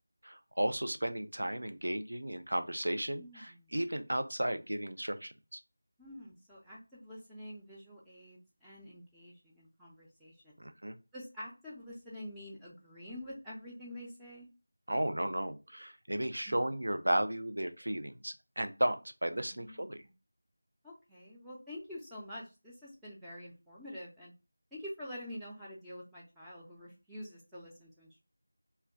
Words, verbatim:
Also, spending time engaging in conversation, Mm. even outside giving instructions. Hmm. So active listening, visual aids, and engaging in conversations. Mhm. Does active listening mean agreeing with everything they say? Oh, no, no. It means Mm. showing your value their feelings and thoughts by listening Oh, fully. okay. Well, thank you so much. This has been very informative. And thank you for letting me know how to deal with my child who refuses to listen to instructions.